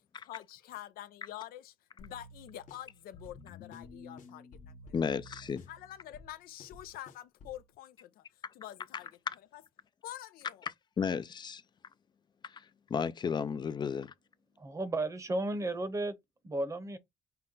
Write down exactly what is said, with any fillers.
تاچ کردن یارش بعیده، آدز برد نداره اگه یار تارگت نکنه. مرسی. الانم داره من شو شهرم پر پوینت رو تا تو بازی تارگت میکنه، پس برو بیرون. مرسی. مایکل هم حضور بزن. آقا برای شما این ارور بالا می